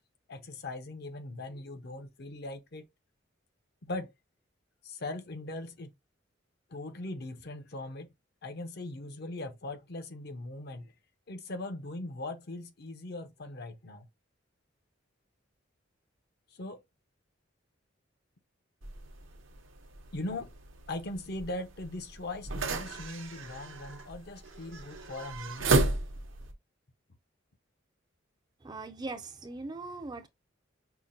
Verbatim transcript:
exercising even when you don't feel like it. But self indulge it totally different from it. I can say usually effortless in the moment. It's about doing what feels easy or fun right now. So, you know, I can say that this choice nourish me in the long run or just feel good for a moment. Uh, yes, you know what?